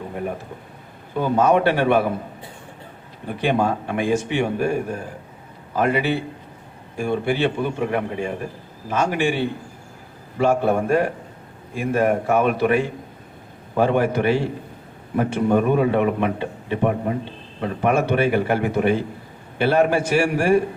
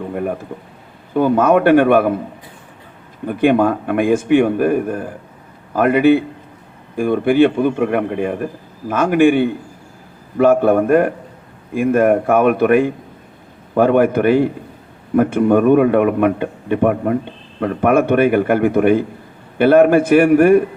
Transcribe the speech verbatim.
உங்கள் எல்லாத்துக்கும். ஸோ மாவட்ட நிர்வாகம் முக்கியமாக நம்ம எஸ்பி வந்து இது ஆல்ரெடி இது ஒரு பெரிய புது ப்ரோக்ராம் கிடையாது. நாங்குநேரி பிளாக்கில் வந்து இந்த காவல்துறை, வருவாய்த்துறை மற்றும் ரூரல் டெவலப்மெண்ட் டிபார்ட்மெண்ட் பல துறைகள், கல்வித்துறை எல்லாருமே சேர்ந்து